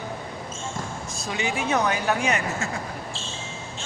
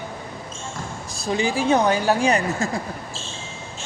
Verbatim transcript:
Sulitin nyo, ngayon lang yan.